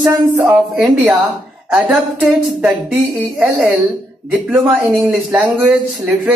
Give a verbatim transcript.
of India adopted the D E L L Diploma in English Language, Literature